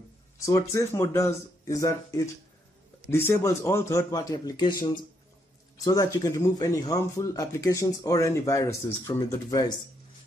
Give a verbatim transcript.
So what safe mode does is that it disables all third-party applications so that you can remove any harmful applications or any viruses from the device.